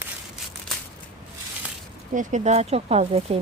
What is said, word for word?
Keşke daha çok fazla ekeyim.